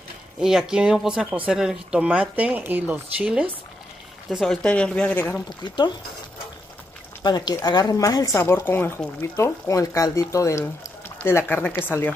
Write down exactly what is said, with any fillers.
Y aquí me puse a cocer el jitomate y los chiles. Entonces ahorita ya le voy a agregar un poquito para que agarre más el sabor con el juguito, con el caldito del, de la carne que salió.